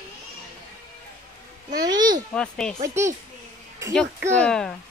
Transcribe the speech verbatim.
Mommy, what's this? What is Joker?